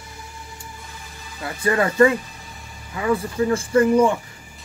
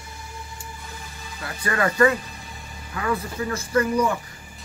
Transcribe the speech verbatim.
That's it, I think. How's the finished thing look?